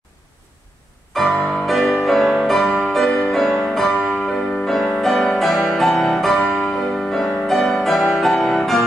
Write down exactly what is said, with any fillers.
(no speech)